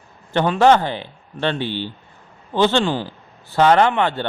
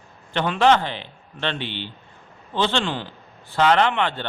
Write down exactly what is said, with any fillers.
ਚਾਹੁੰਦਾ ਹੈ ਡੰਡੀ ਉਸ ਨੂੰ ਸਾਰਾ ਮਾਜਰਾ